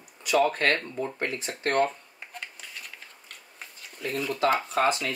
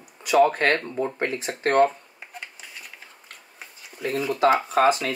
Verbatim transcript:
चौक है, बोर्ड पे लिख सकते हो आप, लेकिन कुछ खास नहीं